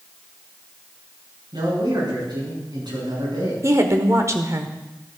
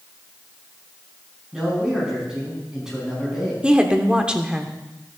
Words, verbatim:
No, we are drifting into another day. He had been watching her.